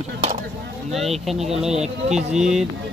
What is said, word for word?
এইখানে গেল এক কেজির